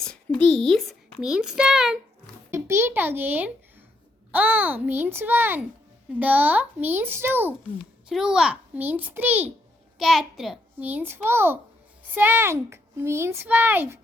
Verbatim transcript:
These means ten. Repeat again. A means one. The means two. Sruva means three. Katra means four. Sank means five.